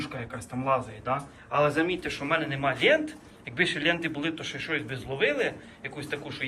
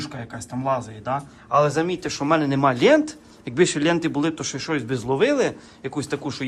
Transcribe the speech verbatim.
якась там лазає, да? Але замітьте, що в мене нема лент. Якби ще ленти були, то ще щось би зловили, якусь таку, що